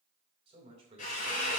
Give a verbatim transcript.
So much for the